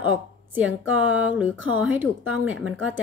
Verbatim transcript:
ออกเสียงกอหรือคอให้ถูกต้องเนี่ยมันก็จะ